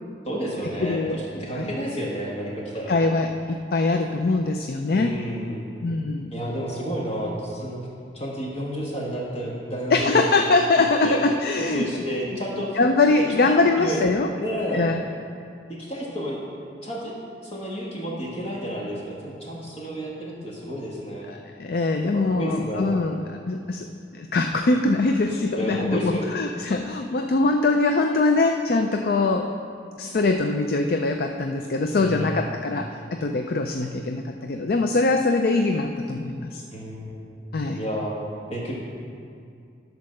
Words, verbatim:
そうですよね。年取って大変ですよね、何か来たら。機会はいっぱいあると思うんですようね。ーん。うん。いや、でもすごいな、その、ちゃんとよんじゅっさいになった旦那に行って、プロポーズして、ちゃんと頑張り頑張りましたよ。ねえ。ええ。行きたい人もちゃんとその勇気持って行けないじゃないですか。でもちゃんとそれをやってるってすごいですね。ええ、でかっこいいっすも、うね。ん、うすかっこよくないですよ。いや、なんかもう、ほんとですよ。さほんとほんとにほんとはね、ちゃんとこう、ストレートの道を行けばよかったんですけど、そうじゃなかっうーん。たから、後で苦労しなきゃいけなかったけど、でもそれはそれで意義があったと思います。うーん。はい。いや、勉強